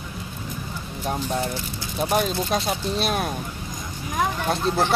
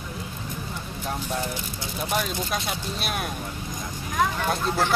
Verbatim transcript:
gambar. Coba dibuka sapinya. Pas dibuka